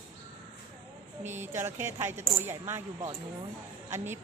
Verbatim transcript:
มีจระเข้ไทยจะตัวใหญ่มากอยู่บ่อนู้นอันนี้